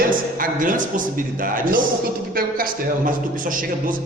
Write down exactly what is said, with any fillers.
vezes, há grandes possibilidades. Não porque o Tupi pega o Castelo. Mas o Tupi só chega a doze